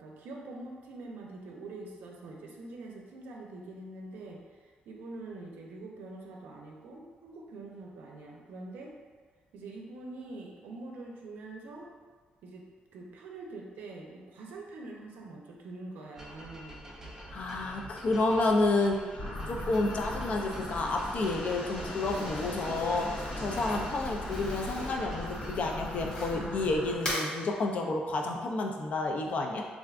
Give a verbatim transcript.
기업 법무팀에만 되게 오래 있어서 이제 승진해서 팀장이 되긴 했는데 이분은 이제 미국 변호사도 아니고 한국 변호사도 아니야. 그런데 이제 이분이 업무를 주면서 이제 그 편을 들 때 과상편을 항상 먼저 드는 거야. 아 그러면은 조금 짜증나지만 앞뒤 얘기를 좀 들어보고서 저 사람 편을 들으면 상관이 없는데 그게 아니야. 그냥 거의 이 얘기는 좀 무조건적으로 과장 편만 든다 이거 아니야?